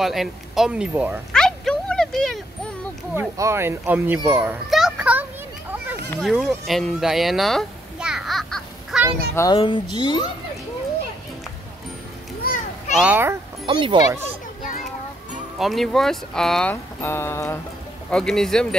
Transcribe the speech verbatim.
An omnivore. I don't want to be an omnivore. You are an omnivore. Don't call me an omnivore. You and Diana. Yeah. Uh, uh, and Hamji are omnivores. Yeah. Omnivores are uh, organisms that